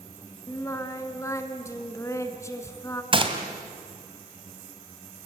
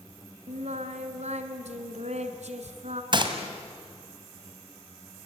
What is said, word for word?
My London Bridge is falling.